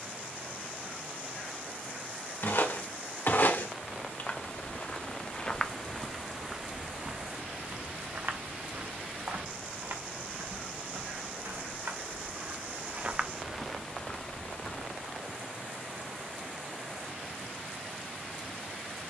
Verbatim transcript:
(no speech)